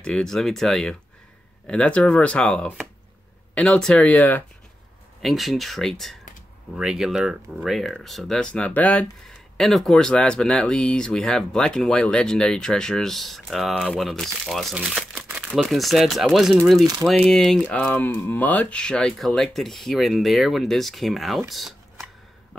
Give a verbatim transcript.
dudes, let me tell you. And that's a reverse holo. And Altaria, Ancient Trait, regular rare. So that's not bad. And of course, last but not least, we have Black and White Legendary Treasures. Uh, one of these awesome looking sets. I wasn't really playing um, much. I collected here and there when this came out.